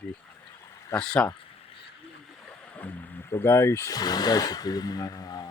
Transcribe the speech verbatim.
Kasha. Ito guys, yun guys, ito yung mga